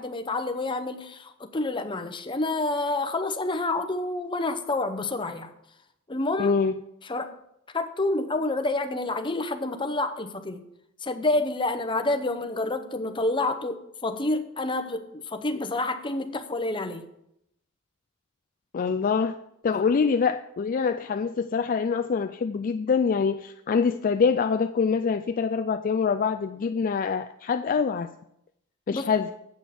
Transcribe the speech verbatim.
ما يتعلم ويعمل. قلت له لا معلش انا خلاص انا هقعد وانا هستوعب بسرعه يعني. المهم امم خدته من اول ما بدا يعجن العجين لحد ما طلع الفطير. صدقي بالله انا بعدها بيومين جربت انه طلعته فطير، انا فطير بصراحه كلمه تحفه ولا عليه. الله. طب قولي لي بقى، قولي لي، انا اتحمست الصراحه لان اصلا انا بحبه جدا يعني. عندي استعداد اقعد اكل مثلا في ثلاثة اربعة ايام ورا بعض بجبنه حادقه وعسل، مش بص هزق.